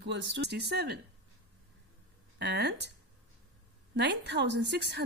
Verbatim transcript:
equals to sixty-seven, and nine thousand six hundred